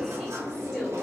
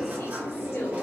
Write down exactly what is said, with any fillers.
(no speech)